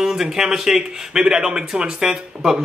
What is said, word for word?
and camera shake. Maybe that don't make too much sense, but